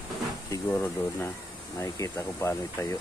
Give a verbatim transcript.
Siguro doon na makikita ko paano itayo.